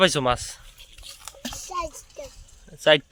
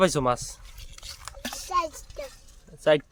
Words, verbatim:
পাইছো মাছ? চারটা।